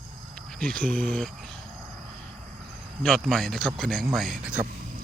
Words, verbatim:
นี่คือยอดใหม่นะครับแขนงใหม่นะครับ